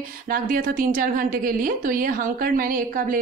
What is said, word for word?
रख दिया था तीन चार घंटे के लिए। तो ये हंकर्ड मैंने एक कप ले